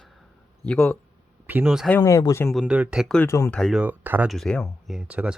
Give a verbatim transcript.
이거 비누 사용해 보신 분들 댓글 좀 달려 달아주세요. 예, 제가